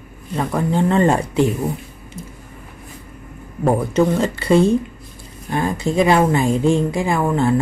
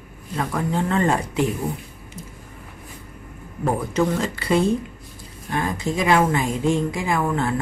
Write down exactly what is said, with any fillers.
là con cho nó lợi tiểu, bổ trung ích khí. À, khi cái rau này riêng cái rau là